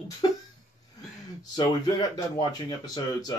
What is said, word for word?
So we've got done watching episodes uh,